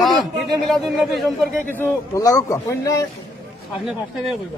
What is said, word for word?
ঈদে মিলাদুন নবী সম্পর্কে কিছু অন্যায় আপনি ফার্স্টে দিয়ে কইবা